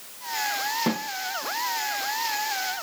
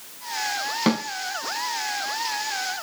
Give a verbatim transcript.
(no speech)